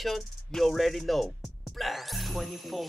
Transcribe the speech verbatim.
You already know. twenty-four